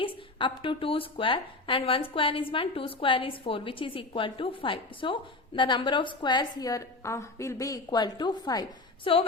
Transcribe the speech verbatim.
is up to two square, and one square is one, two square is four, which is equal to five. So the number of squares here uh, will be equal to five. So